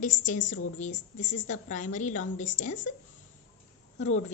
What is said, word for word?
distance roadways. This is the primary long distance roadway.